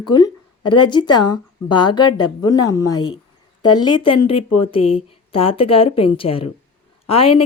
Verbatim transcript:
Uncle, Rajitha బాగా డబ్బున్న అమ్మాయి. తల్లి తండ్రి పోతే తాతగారు పెంచారు. ఆయన